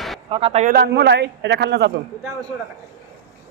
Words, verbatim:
आता हे लहान मुलं आहे त्याच्या खालनं जातो.